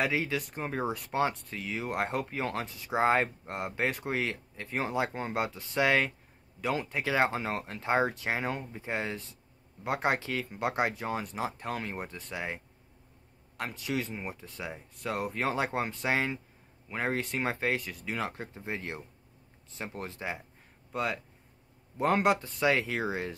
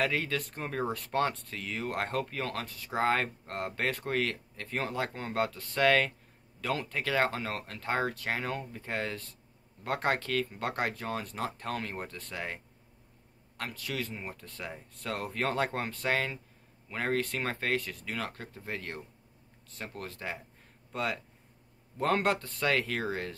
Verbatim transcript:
Eddie, this is going to be a response to you. I hope you don't unsubscribe. Uh, basically, if you don't like what I'm about to say, don't take it out on the entire channel, because Buckeye Keith and Buckeye John's not telling me what to say. I'm choosing what to say. So if you don't like what I'm saying, whenever you see my face, just do not click the video. Simple as that. But what I'm about to say here is,